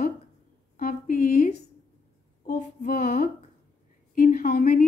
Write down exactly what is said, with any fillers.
a piece of work in how many